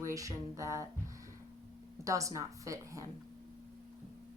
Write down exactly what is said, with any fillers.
situation that does not fit him.